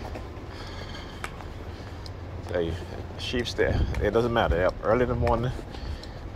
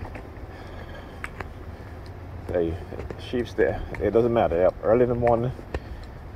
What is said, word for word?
Hey, sheep's there. It doesn't matter. Yep. Early in the morning,